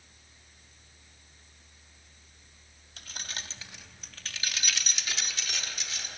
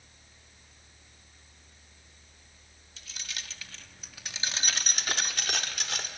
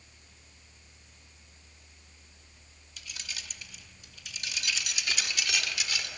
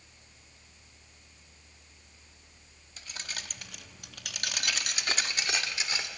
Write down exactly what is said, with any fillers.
(no speech)